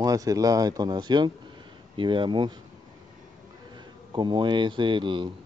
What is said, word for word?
Vamos a hacer la detonación y veamos cómo es el